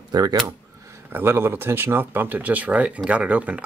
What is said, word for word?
There we go. I let a little tension off, bumped it just right, and got it open.